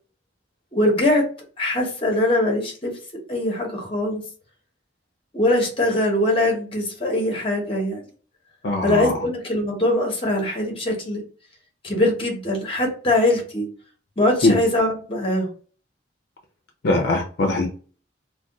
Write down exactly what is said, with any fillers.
ورجعت حاسة إن أنا ما ليش نِفْس لأي حاجة خالص، ولا أشتغل ولا أنجز في أي حاجة يعني. أنا عايزة أقول أها. لك الموضوع مأثّر على حياتي بشكل كبير جدًا، حتى عيلتي ما عُدتش إمم. عايزة أقعد معاهم. ياه! واضح إن